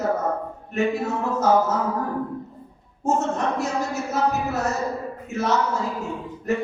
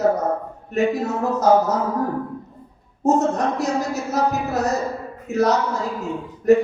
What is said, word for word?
लेकिन हम लोग सावधान हैं। उस धन की हमें कितना फिक्र है कि लाख नहीं थी, लेकिन